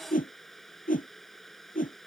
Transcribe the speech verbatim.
(no speech)